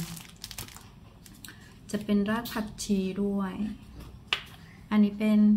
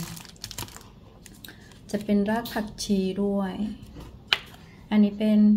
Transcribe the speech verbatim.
จะเป็นรากผักชีด้วยอันนี้เป็น